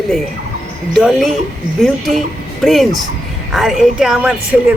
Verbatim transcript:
Dolly beauty Prince, আর এইটা আমার ছেলের